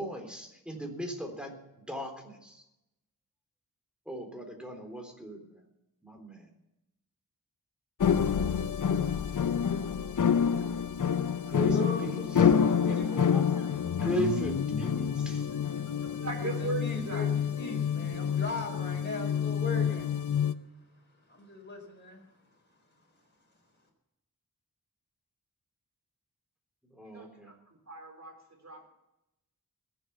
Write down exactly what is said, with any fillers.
voice in the midst of that darkness. Oh, Brother Gunner, what's good, man? My man. Grace and peace. Grace and peace. I can work these nice and peace, man. I'm driving right now, still working. I'm just listening. Oh, okay. Fire rocks to drop.